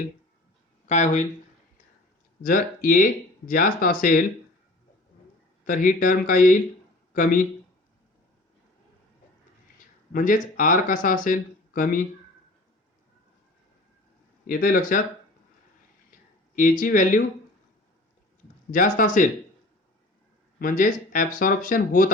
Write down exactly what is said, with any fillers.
काय होईल, जर ए जास्त असेल तर ही टर्म काय येईल, कमी, म्हणजेच आर कसा असेल, कमी. येतंय लक्षात. ए ची व्हॅल्यू जास्त असेल म्हणजेच ऍब्सॉर्प्शन होत